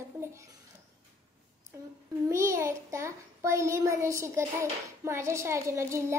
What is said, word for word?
मी एकदा पहिली मध्ये शिकत आहे. माझ्या शाळेचे नाव जिल्हा